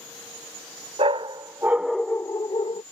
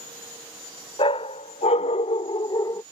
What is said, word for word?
(no speech)